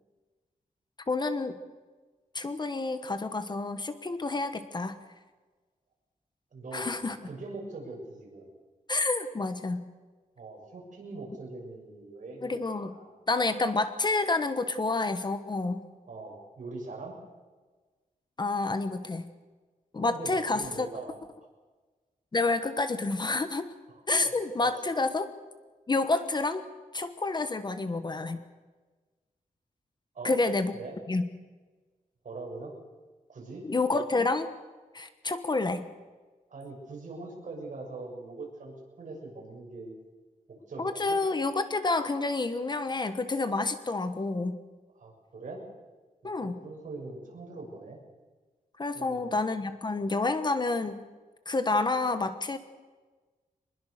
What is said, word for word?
돈은 충분히 가져가서 쇼핑도 해야겠다. 너 그게 목적이었지, 지금. 맞아. 어, 쇼핑이 목적이었는지 여행을, 그리고 나는 약간 마트 가는 거 좋아해서, 어, 어, 요리 잘함? 아, 아니, 못해. 내 마트 말 끝까지 갔어? 들어봐라. 내 말 끝까지 들어봐. 마트 가서 요거트랑 초콜릿을 많이 먹어야 해. 그게 어, 내 그래? 목표야. 뭐라고요? 굳이? 요거트랑 초콜릿. 아니, 굳이 호주까지 가서 요거트랑 초콜릿을 먹는 게 목적이라고? 호주 요거트가 굉장히 유명해. 그 되게 맛있더라고. 아, 그래? 또 응. 그런 소리는 처음 들어보네. 그래서 음, 나는 약간 여행 가면 그 나라 마트